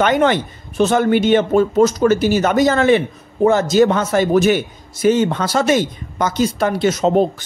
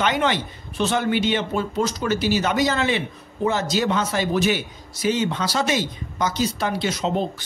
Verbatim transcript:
তাই নয়, social media post করে তিনি দাবি জানালেন ওরা যে ভাষায় বোঝে সেই ভাষাতেই পাকিস্তানকে সবক